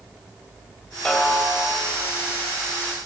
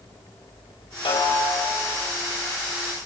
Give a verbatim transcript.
(no speech)